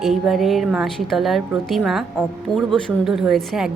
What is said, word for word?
এইবারের মা শীতলার প্রতিমা অপূর্ব সুন্দর হয়েছে।